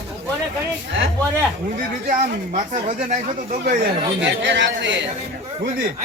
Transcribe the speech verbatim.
ઊંધી નીચે આમ માથે વજન નાખશો તો દબાઈ જાય.